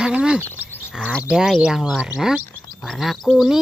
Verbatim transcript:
teman-teman, ada yang warna warna kuning.